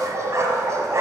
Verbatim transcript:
(no speech)